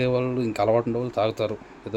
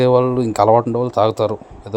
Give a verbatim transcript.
వాళ్ళు ఇంకా అలవాటు ఉండే వాళ్ళు తాగుతారు.